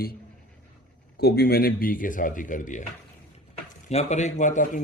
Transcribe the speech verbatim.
को भी मैंने बी के साथ ही कर दिया है। यहाँ पर एक बात आप